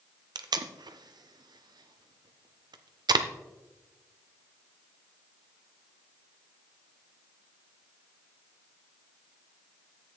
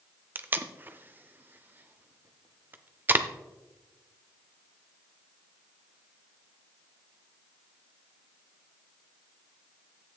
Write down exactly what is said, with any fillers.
(no speech)